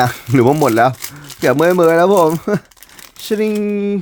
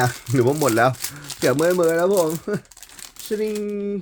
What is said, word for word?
หรือว่าหมดแล้วเดี๋ยวเมื่อยๆแล้วผมชิง